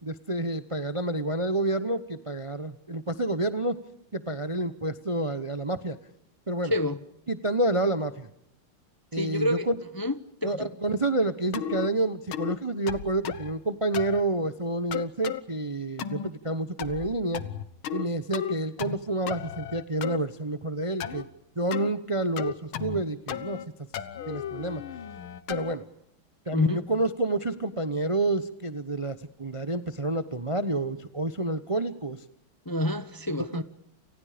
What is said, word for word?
de este, pagar la marihuana del gobierno que pagar el impuesto del gobierno, ¿no? Que pagar el impuesto a, a la mafia. Pero bueno, sí, quitando de lado la mafia. Sí, eh, yo creo yo que... Con, ¿Mm? con, con eso de lo que dices que hay daños psicológicos, yo me acuerdo que tenía un compañero estadounidense que yo platicaba mucho con él en línea y me decía que él cuando fumaba se sentía que era una versión mejor de él, que yo nunca lo sostuve, de que no, si estás, tienes problemas. Pero bueno, también yo conozco muchos compañeros que desde la secundaria empezaron a tomar y hoy, hoy son alcohólicos. Ajá, sí, va.